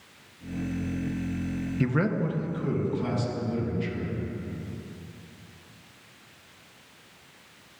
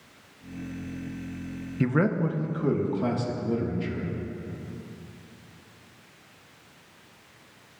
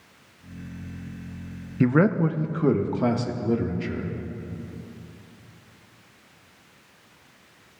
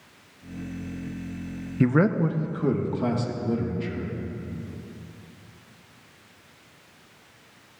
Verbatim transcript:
He read what he could of classic literature.